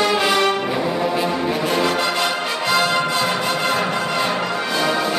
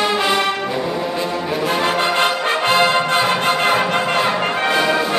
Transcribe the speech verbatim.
(no speech)